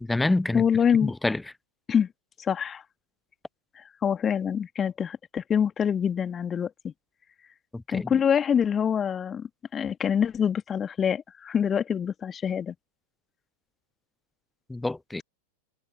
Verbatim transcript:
زمان كان والله التفكير الم... مختلف. صح. هو فعلا كان التف- التفكير مختلف جدا عن دلوقتي. كان اوكي. كل واحد اللي هو كان الناس بتبص على الأخلاق. دلوقتي بتبص على الشهادة. بالضبط.